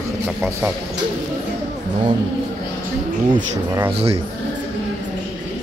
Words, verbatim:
за посадку. Но он лучше в разы.